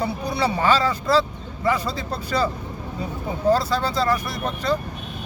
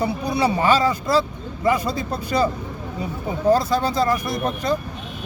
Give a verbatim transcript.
संपूर्ण महाराष्ट्रात राष्ट्रवादी पक्ष, पवारसाहेबांचा राष्ट्रवादी पक्ष